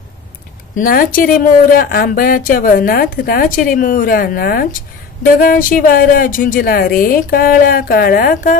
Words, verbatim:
नाच रे मोरा आंब्याच्या वनात, नाच रे मोरा नाच, ढगांशी वारा झुंजला रे, काळा काळा का